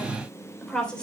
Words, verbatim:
The process